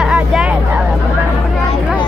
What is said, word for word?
Ada